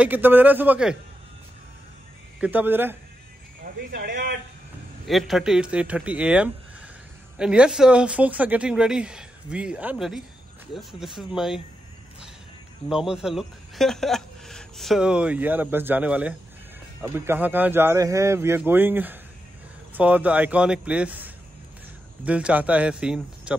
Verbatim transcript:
कितने बज रहे हैं सुबह के? कितना बज रहा है? अभी साढ़े आठ। Eight thirty it's eight thirty A M and yes, uh, folks are getting ready. We I'm ready. Yes, this is my normal सा look. So यार अब बस जाने वाले हैं। अभी कहाँ कहाँ जा रहे हैं? We are going for the iconic place. दिल चाहता है सीन